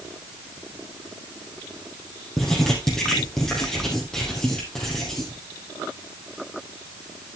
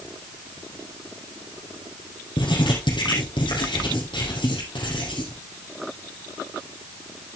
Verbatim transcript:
(no speech)